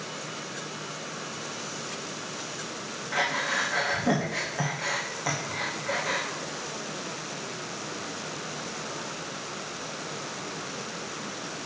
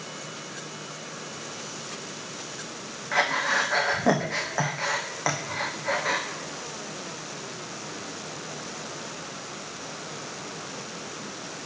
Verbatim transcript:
(no speech)